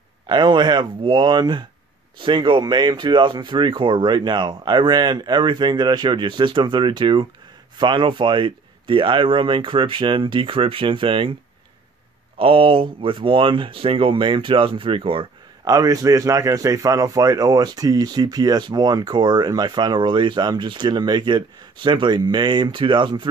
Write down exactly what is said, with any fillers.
I only have one single MAME two thousand three core right now. I ran everything that I showed you. System thirty-two, Final Fight, the I RAM encryption, decryption thing. All with one single MAME two thousand three core. Obviously, it's not going to say Final Fight O S T C P S one core in my final release. I'm just going to make it simply MAME two thousand three.